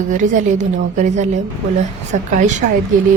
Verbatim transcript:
वगैरे झाले, धुणं वगैरे झाले, मुलं सकाळी शाळेत गेली.